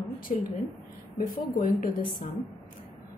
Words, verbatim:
Children, before going to the sum,